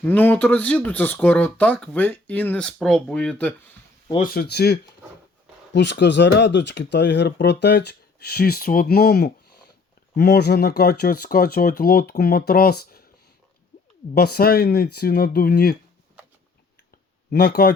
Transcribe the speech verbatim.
Ну от роз'їдуться скоро, так ви і не спробуєте. Ось оці пускозарядочки Tiger Protect шість в одному. Може накачувати, скачувати лодку, матрас, басейни ці надувні. Накачувати.